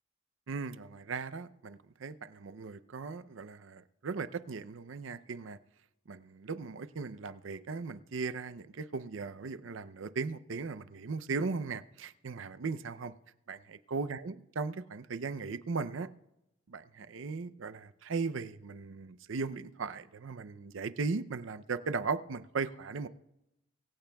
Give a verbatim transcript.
Ừm, rồi ngoài ra đó, mình cũng thấy bạn là một người có, gọi là, rất là trách nhiệm luôn á nha. Khi mà mình lúc mà mỗi khi mình làm việc á, mình chia ra những cái khung giờ, ví dụ như làm nửa tiếng, một tiếng rồi mình nghỉ một xíu, đúng hông nè? Nhưng mà bạn biết sao hông? Bạn hãy cố gắng trong cái khoảng thời gian nghỉ của mình á, bạn hãy, gọi là, thay vì mình sử dụng điện thoại để mà mình giải trí, mình làm cho cái đầu óc của mình khuây khỏa đi một